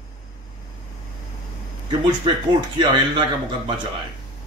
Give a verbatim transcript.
कि मुझ पे कोर्ट की अवहेलना का मुकदमा चलाएं।